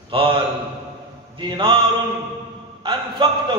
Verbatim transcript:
قال: دينار أنفقته